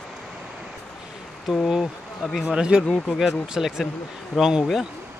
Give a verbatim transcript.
तो अभी हमारा जो रूट हो गया, रूट सिलेक्शन रॉन्ग हो गया,